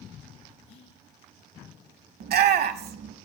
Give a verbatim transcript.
Ass!